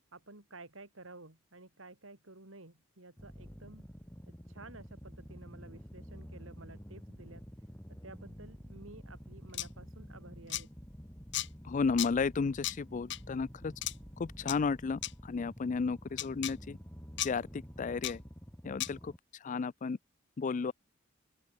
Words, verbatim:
आपण काय काय करावं आणि काय काय करू नये याचा एकदम छान अशा पद्धतीनं मला विश्लेषण केलं, मला टिप्स दिल्यात. तर त्याबद्दल मी आपली मनापासून आभारी आहे. हो ना, मलाही तुमच्याशी बोलताना खरंच खूप छान वाटलं आणि आपण या नोकरी सोडण्याची जी आर्थिक तयारी आहे, याबद्दल खूप छान आपण बोललो.